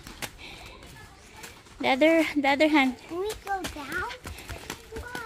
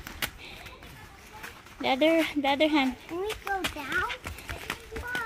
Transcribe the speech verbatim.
The other, the other hand. Can we go down?